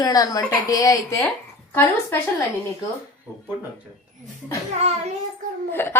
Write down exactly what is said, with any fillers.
అనమాట డే అయితే కనుమ స్పెషల్ అండి నీకు